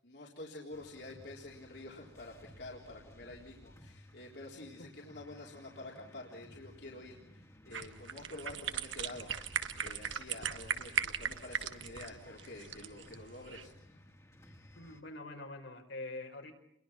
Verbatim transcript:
No estoy seguro si hay peces en el río para pescar o para comer ahí mismo, eh, pero sí, dicen que es una buena zona para acampar. De hecho, yo quiero ir, eh, conozco el barco que me he quedado, eh, así a, a donde me parece buena idea. Espero que, que, lo, que lo logres. Bueno, bueno, bueno, eh, ahorita